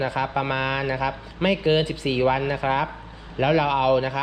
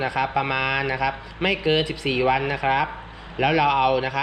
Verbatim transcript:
นะครับประมาณนะครับไม่เกินสิบสี่วันนะครับแล้วเราเอานะครับ